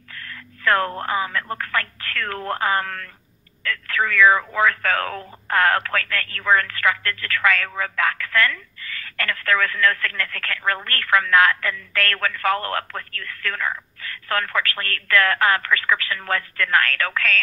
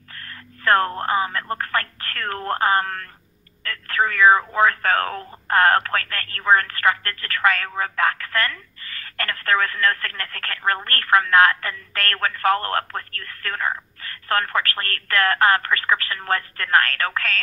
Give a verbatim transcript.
So um, it looks like, too, um, through your ortho uh, appointment, you were instructed to try Robaxin. And if there was no significant relief from that, then they would follow up with you sooner. So unfortunately, the uh, prescription was denied, okay?